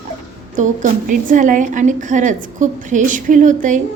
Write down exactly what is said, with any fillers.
तो कंप्लीट झाला आहे आणि खरंच खूप फ्रेश फील होतं आहे.